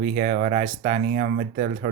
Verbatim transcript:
We have a Rajasthani, a middle